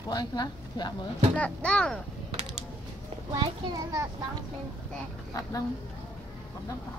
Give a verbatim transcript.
Của anh là dạ mới. Lợn đông. Quay cái lợn đông bên xe. Lợn đông. Lợn đông.